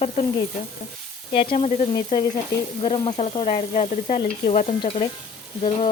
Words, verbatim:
परतून घ्यायचं। याच्यामध्ये तुम्ही चवीसाठी गरम मसाला थोडा ॲड केला तरी चालेल, किंवा तुमच्याकडे जर